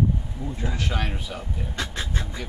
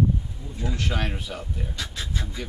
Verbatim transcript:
Move your shiners out there. I'm giving